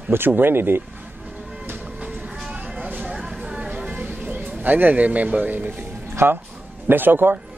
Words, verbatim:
But you rented it. I didn't remember anything. Huh? That's your car?